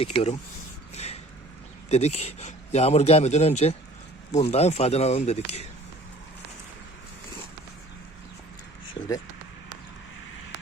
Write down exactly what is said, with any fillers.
Bekliyorum. Dedik yağmur gelmeden önce bundan faydalanalım dedik. Şöyle